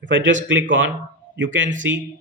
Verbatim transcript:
If I just click on, you can see